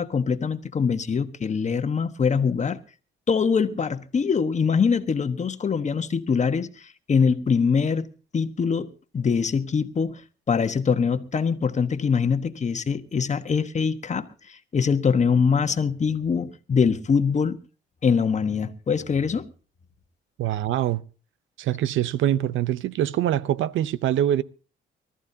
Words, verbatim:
completamente convencido que Lerma fuera a jugar todo el partido. Imagínate los dos colombianos titulares en el primer título de ese equipo para ese torneo tan importante, que imagínate que ese, esa F A Cup es el torneo más antiguo del fútbol en la humanidad. ¿Puedes creer eso? Wow. O sea que sí es súper importante el título. Es como la copa principal de,